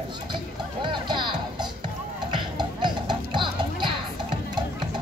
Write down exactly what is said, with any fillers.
Work out.